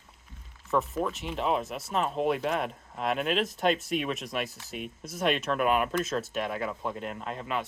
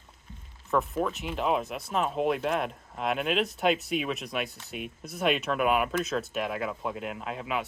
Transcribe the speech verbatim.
for fourteen dollars. That's not wholly bad. Uh, and it is Type C, which is nice to see. This is how you turned it on. I'm pretty sure it's dead. I gotta plug it in. I have not